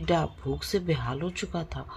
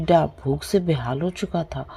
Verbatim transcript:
भूख से बेहाल हो चुका था